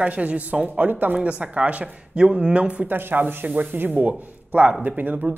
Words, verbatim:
caixas de som, olha o tamanho dessa caixa e eu não fui taxado, chegou aqui de boa. Claro, dependendo do produto